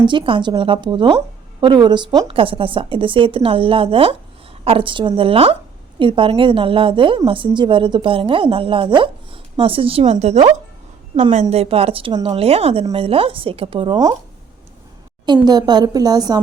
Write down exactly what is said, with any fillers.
அஞ்சு காஞ்ச மிளகாய் போதும். ஒரு ஒரு ஸ்பூன் கசகசா இதை சேர்த்து நல்லா அதை அரைச்சிட்டு வந்துடலாம். இது பாருங்கள், இது நல்லா அது மசிஞ்சு வருது பாருங்கள். நல்லா அது மசிஞ்சு வந்ததும் நம்ம இந்த இப்போ அரைச்சிட்டு வந்தோம் இல்லையா, அதை நம்ம இதில் சேர்க்க போகிறோம். இந்த பருப்பில்